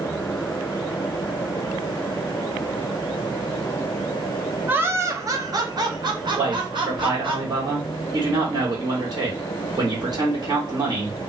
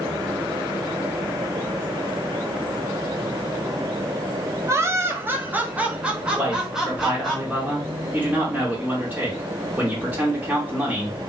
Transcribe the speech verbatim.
Wife, replied Ali Baba, you do not know what you undertake. When you pretend to count the money,